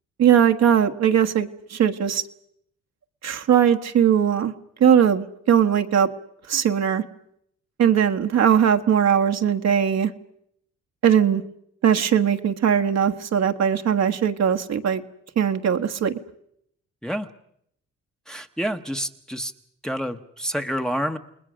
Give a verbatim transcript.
Yeah, I got I guess I should just try to, uh, go to go and wake up sooner, and then I'll have more hours in a day, and then that should make me tired enough so that by the time I should go to sleep, I can go to sleep. Yeah. Yeah, just just gotta set your alarm